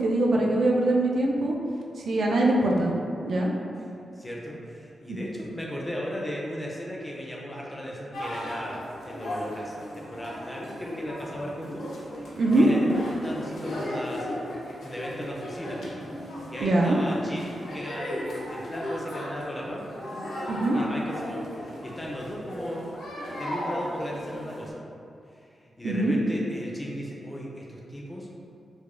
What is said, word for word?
Que digo, ¿para qué voy a perder mi tiempo si a nadie le importa? ¿Ya? ¿Cierto? Y de hecho me acordé ahora de una escena que me llamó harto la atención, que era ya en la temporada final, creo que la pasaba juntos, uh-huh. que era una, un evento en la oficina, y ahí yeah. estaba Jim, que era el flaco ese que andaba con la paz, uh-huh. y Michael Scott, y estaban los dos como de un lado organizando una cosa. Y de repente el Jim dice, oye, estos tipos